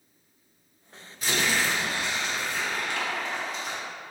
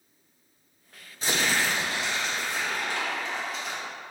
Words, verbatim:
(no speech)